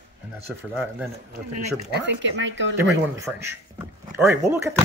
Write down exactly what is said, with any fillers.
And that's it for that. And then I, think, I think it might go to. Then like, we go into the French. All right, we'll look at this.